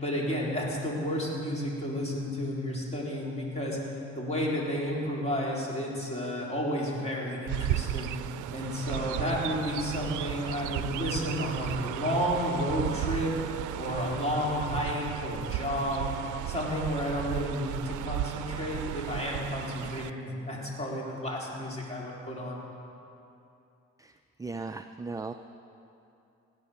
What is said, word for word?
But again, that's the worst music to listen to if you're studying because the way that they improvise, it's uh, always very interesting. And so that would be something I would listen on a long road trip or a long hike or a jog, something where I don't really need to concentrate. If I am concentrating, that's probably the last music I would put on. Yeah, no.